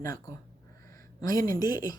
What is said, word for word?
na ako. Ngayon hindi eh.